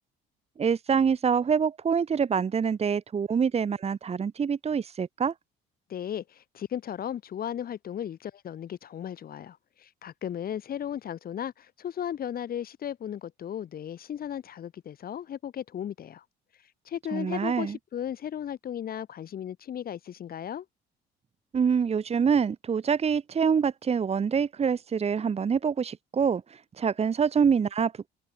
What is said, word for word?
일상에서 회복 포인트를 만드는 데 도움이 될 만한 다른 팁이 또 있을까? 네, 지금처럼 좋아하는 활동을 일정에 넣는 게 정말 좋아요. 가끔은 새로운 장소나 소소한 변화를 시도해 보는 것도 뇌에 신선한 자극이 돼서 회복에 도움이 돼요. 최근 해보고 정말, 싶은 새로운 활동이나 관심 있는 취미가 있으신가요? 음, 요즘은 도자기 체험 같은 원데이 클래스를 한번 해보고 싶고, 작은 서점이나